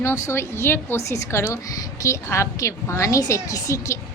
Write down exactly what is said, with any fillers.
नौ सौ ये कोशिश करो कि आपके वाणी से किसी के